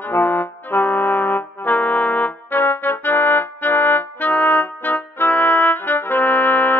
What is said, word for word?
(no speech)